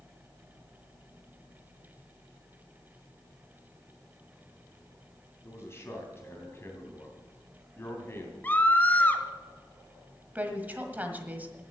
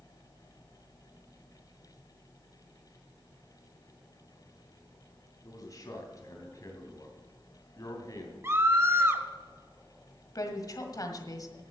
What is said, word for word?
It was a shock to have your candle go up. Your own hand. Bread with chopped anchovies,